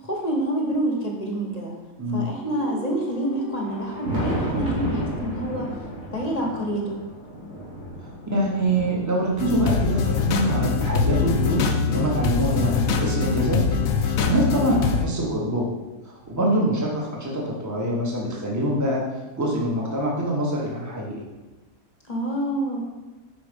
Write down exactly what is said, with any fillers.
خوفا ان هم يكونوا متكبرين كده. فاحنا ازاي نخليهم يحكوا عن نجاحهم من غير ما يحس ان هو بعيد عن قريته؟ يعني لو ركزوا بقى في الحاجات اللي هم اتعلموها بس الانجازات، الناس طبعا هتحس بقربهم. وبرضه المشاركة في أنشطة تطوعية مثلا بتخليهم بقى جزء من المجتمع كده، مصدر إلهام حقيقي. اه